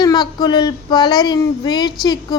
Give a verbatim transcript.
மக்களுள் பலரின் வீழ்ச்சிக்கும்